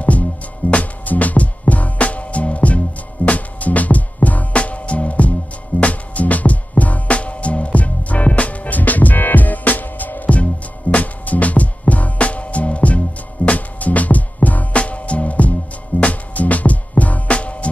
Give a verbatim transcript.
(no speech)